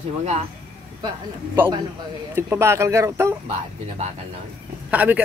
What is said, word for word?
Si mga pa ano pa ano ba? Tigpabakal garo to. Ba, pinabakal na. Habi ka